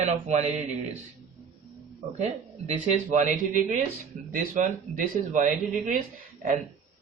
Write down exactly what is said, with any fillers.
of one hundred eighty degrees. Okay, this is one hundred eighty degrees, this one this is one hundred eighty degrees, and